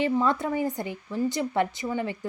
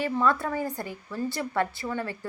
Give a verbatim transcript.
మాత్రమైనా సరే కొంచెం పరిచయం ఉన్న వ్యక్తులు